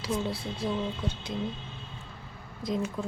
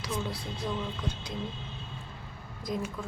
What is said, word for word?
थोडंसं जवळ करते मी जेणेकरून